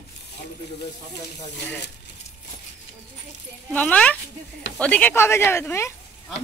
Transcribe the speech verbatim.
মামা ওদিকে কবে যাবে তুমি?